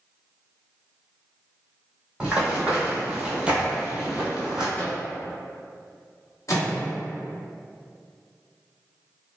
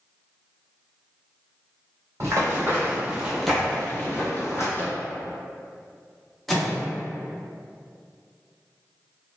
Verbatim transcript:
(no speech)